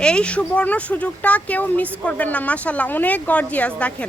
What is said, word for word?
এই সুবর্ণ সুযোগটা কেউ মিস করবেন না। মাশাআল্লাহ অনেক গর্জিয়াস, দেখেন